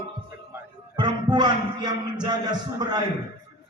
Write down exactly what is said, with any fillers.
perempuan yang menjaga sumber air.